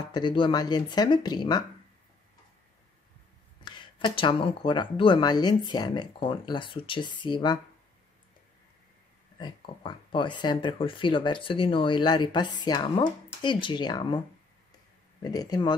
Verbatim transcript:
battere due maglie insieme prima, facciamo ancora due maglie insieme con la successiva, ecco qua, poi sempre col filo verso di noi la ripassiamo e giriamo, vedete, in modo